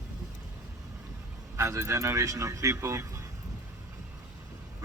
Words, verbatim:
As a generation of people